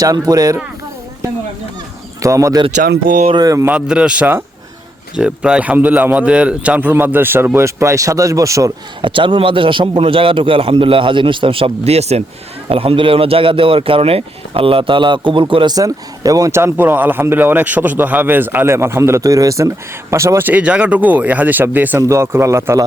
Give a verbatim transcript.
চাঁদপুরের, তো আমাদের চাঁদপুর মাদ্রাসা যে প্রায় আলহামদুলিল্লাহ আমাদের চাঁদপুর মাদ্রাসার বয়স প্রায় সাতাশ বছর। আর চাঁদপুর মাদ্রাসা সম্পূর্ণ জায়গাটুকু আলহামদুলিল্লাহ হাজী নুরুল ইসলাম সব দিয়েছেন। আলহামদুলিল্লাহ ওনার জায়গা দেওয়ার কারণে আল্লাহ তাআলা কবুল করেছেন এবং চাঁদপুর আলহামদুলিল্লাহ অনেক শত শত হাফেজ আলেম আলহামদুলিল্লাহ তৈরি হয়েছেন। পাশাপাশি এই জায়গাটুকু হাজী সাহেব দিয়েছেন, দোয়া করে আল্লাহ তাআলা